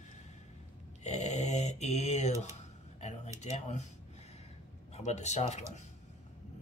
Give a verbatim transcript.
Uh, ew. I don't like that one. How about the soft one?